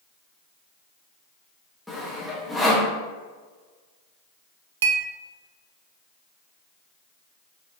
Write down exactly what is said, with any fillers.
(no speech)